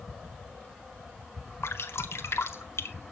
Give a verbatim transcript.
(no speech)